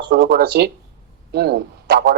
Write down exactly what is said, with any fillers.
শুরু করেছি। হুম তারপরে